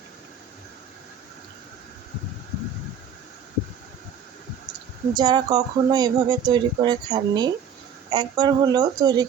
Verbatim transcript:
যারা কখনো এভাবে তৈরি করে খাননি, একবার হলেও তৈরি